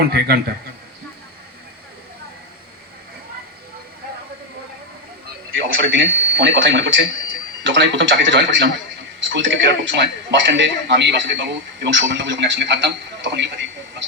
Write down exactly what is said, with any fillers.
ఉంటాయి గంట. অবসরের দিনে অনেক কথাই মনে পড়ছে। যখন আমি প্রথম চাকরিতে জয়েন করেছিলাম, স্কুল থেকে ফেরার সময় বাস স্ট্যান্ডে আমি, বাসুদেব বাবু এবং সৌমেনবাবু যখন একসঙ্গে থাকতাম, তখন নীলপাতি